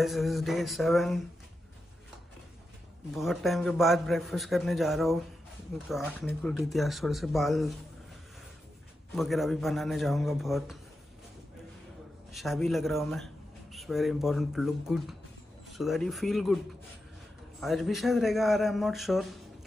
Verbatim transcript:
This is day seven. बहुत time के बाद ब्रेकफास्ट करने जा रहा हूँ तो आँख नहीं खुल रही थी। आज थोड़े से बाल वगैरह भी बनाने जाऊँगा। बहुत शाबी लग रहा हूँ मैं। It's very important to look good so that you feel good. आज भी शायद रहेगा, आ रहा है, आई एम नॉट श्योर।